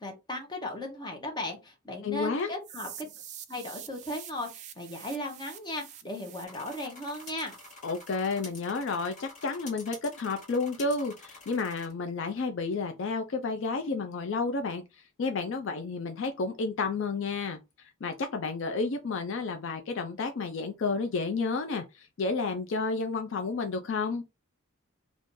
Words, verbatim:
và tăng cái độ linh hoạt đó bạn. Bạn Hay nên quá. kết hợp cái thay đổi tư thế ngồi và giải lao ngắn nha, để hiệu quả rõ ràng hơn nha. OK, mình nhớ rồi, chắc chắn là mình phải kết hợp luôn chứ. Nhưng mà mình lại hay bị là đau cái vai gáy khi mà ngồi lâu đó bạn. Nghe bạn nói vậy thì mình thấy cũng yên tâm hơn nha. Mà chắc là bạn gợi ý giúp mình á, là vài cái động tác mà giãn cơ nó dễ nhớ nè, dễ làm cho dân văn phòng của mình được không?